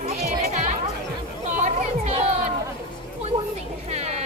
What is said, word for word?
เอนะคะขอเรียนเชิญคุณสิงหา